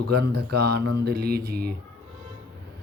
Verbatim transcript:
सुगंध का आनंद लीजिए।